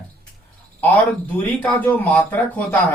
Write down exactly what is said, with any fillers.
और दूरी का जो मात्रक होता है